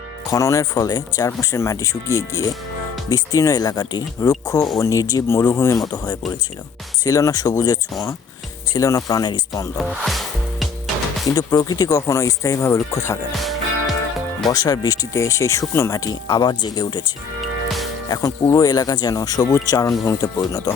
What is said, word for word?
খননের ফলে চারপাশের মাটি শুকিয়ে গিয়ে বিস্তীর্ণ এলাকাটি রুক্ষ ও নির্জীব মরুভূমির মতো হয়ে পড়েছিল। ছিল না সবুজের ছোঁয়া, ছিল না প্রাণের স্পন্দন। কিন্তু প্রকৃতি কখনো স্থায়ীভাবে রুক্ষ থাকে না। বর্ষার বৃষ্টিতে সেই শুকনো মাটি আবার জেগে উঠেছে। এখন পুরো এলাকা যেন সবুজ চারণভূমিতে পরিণত